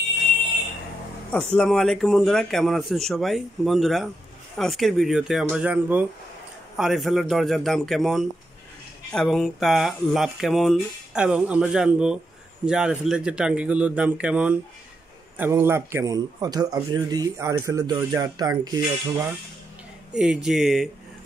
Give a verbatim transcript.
আসসালামু আলাইকুম বন্ধুরা, কেমন আছেন সবাই? বন্ধুরা, আজকের ভিডিওতে আমরা জানবো আরএফএলের দরজার দাম কেমন এবং তা লাভ কেমন, এবং আমরা জানবো যে আরএফএলের যে টাঙ্কিগুলোর দাম কেমন এবং লাভ কেমন। অর্থাৎ আপনি যদি আরএফএলের দরজার টাঙ্কি অথবা এই যে